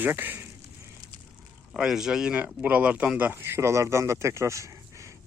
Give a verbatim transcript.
Ayrıca yine buralardan da şuralardan da tekrar